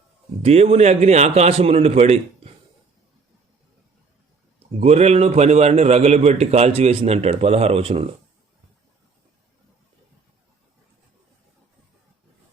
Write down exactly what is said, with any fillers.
దేవుని అగ్ని ఆకాశము నుండి పడి గొర్రెలను పనివారిని రగలుబెట్టి కాల్చివేసింది అంటాడు పదహారవ వచనంలో.